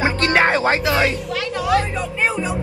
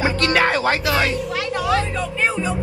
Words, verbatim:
Mìnhกินได้ไหวเตย